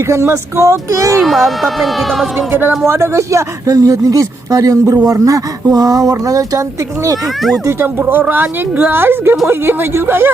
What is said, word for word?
Ikan mas koki, mantap men, kita masukin ke dalam wadah guys ya. Dan lihat nih guys, ada yang berwarna, wah warnanya cantik nih, putih campur oranye guys. Gemoy-gemoy juga ya.